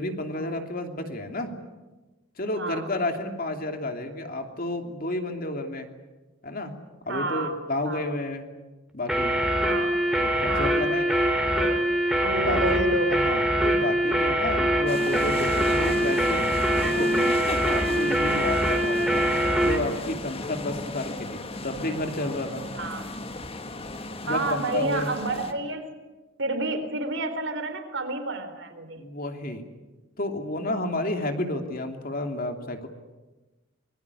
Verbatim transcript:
पंद्रह हजार आपके पास बच गए ना। चलो हाँ। घर का राशन पाँच हजार का आ जाएगा, क्योंकि आप तो दो ही बंदे हो घर में, है ना। अभी हाँ। तो गाँव गए हुए हैं, बाकी तब भी घर चल रहा था। हाँ हमारे यहाँ बढ़ रही है, फिर भी फिर भी ऐसा लग रहा है ना कम ही पड़ रहा है मुझे। वही तो, वो ना हमारी हैबिट होती है, हम थोड़ा साइको